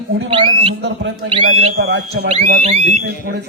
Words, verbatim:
उडी मारण्याचा सुंदर प्रयत्न केला गेला होता राजच्या माध्यमातून दीपेश